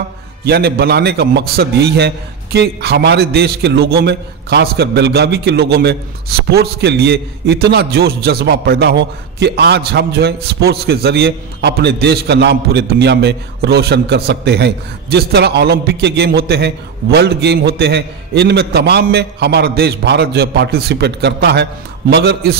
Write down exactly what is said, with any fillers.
यानी बनाने का मकसद यही है कि हमारे देश के लोगों में, खासकर बेलगावी के लोगों में स्पोर्ट्स के लिए इतना जोश जज्बा पैदा हो कि आज हम जो है स्पोर्ट्स के ज़रिए अपने देश का नाम पूरे दुनिया में रोशन कर सकते हैं। जिस तरह ओलंपिक के गेम होते हैं, वर्ल्ड गेम होते हैं, इनमें तमाम में हमारा देश भारत जो है पार्टिसिपेट करता है, मगर इस